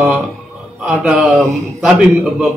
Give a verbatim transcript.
ada tapi